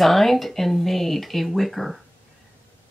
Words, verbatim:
designed and made a wicker